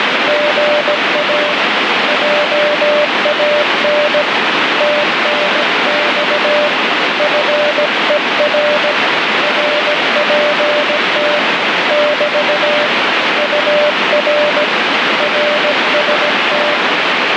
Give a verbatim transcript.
(no speech)